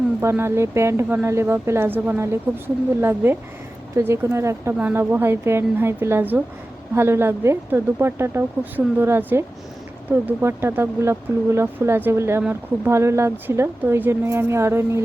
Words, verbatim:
বানালে, প্যান্ট বানালে বা প্লাজো বানালে খুব সুন্দর লাগবে। তো যে কোনো একটা বানাবো, হাই প্যান্ট হাই প্লাজো, ভালো লাগবে। তো দুপাট্টাটাও খুব সুন্দর আছে। তো দুপাট্টাটা গোলাপ ফুল গোলাপ ফুল আছে বলে আমার খুব ভালো লাগছিল, তো ওই জন্যই আমি আরও নিলাম।